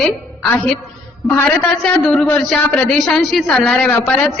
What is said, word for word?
आहेत. भारताच्या दूरवरच्या प्रदेशांशी चालणाऱ्या व्यापाराचे